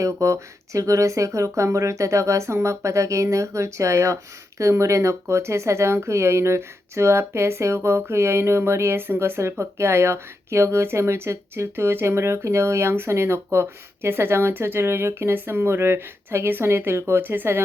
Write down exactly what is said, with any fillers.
세우고 질그릇에 거룩한 물을 떠다가 성막 바닥에 있는 흙을 취하여 그 물에 넣고 제사장은 그 여인을 주 앞에 세우고 그 여인의 머리에 쓴 것을 벗게 하여 기억의 제물 즉 질투의 제물을 그녀의 양손에 넣고 제사장은 저주를 일으키는 쓴 물을 자기 손에 들고 제사장